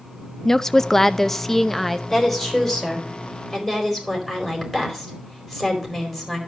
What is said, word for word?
Noakes was glad those seeing eyes... "That is true, sir, and that is what I like best," said the man, smiling.